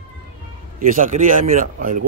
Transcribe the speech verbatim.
Y esa cría, mira, a ver,